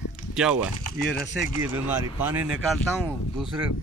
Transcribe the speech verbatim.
क्या हुआ? ये रसे की बीमारी, पानी निकालता हूँ दूसरे